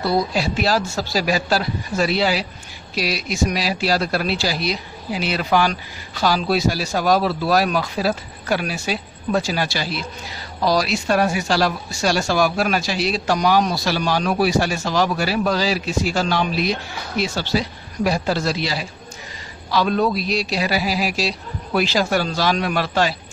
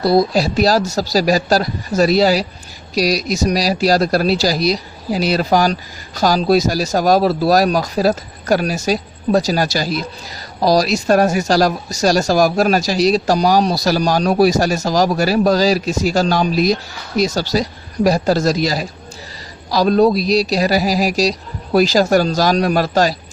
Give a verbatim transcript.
तो एहतियात सबसे बेहतर ज़रिया है कि इसमें एहतियात करनी चाहिए, यानी इरफान ख़ान को इस साले सवाब और दुआए मग़फ़िरत करने से बचना चाहिए। और इस तरह से इस साले सवाब करना चाहिए कि तमाम मुसलमानों को इस साले सवाब करें बग़ैर किसी का नाम लिए, ये सबसे बेहतर ज़रिया है। अब लोग ये कह रहे हैं कि कोई शख्स रमज़ान में मरता है